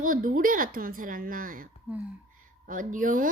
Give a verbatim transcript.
노래 같은 건 잘 안 나와요. 음. 어, 영어